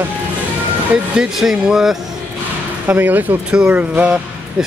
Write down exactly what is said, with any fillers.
It did seem worth having a little tour of uh, this